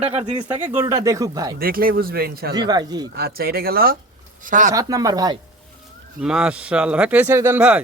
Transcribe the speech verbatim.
টাকার জিনিস থাকে, গরুটা দেখুক ভাই, দেখলেই বুঝবে ইনশাআল্লাহ। জি ভাই জি। আচ্ছা এটা গেল সাত নাম্বার ভাই। মাশাআল্লাহ ভাই, টেস্ট দেন ভাই।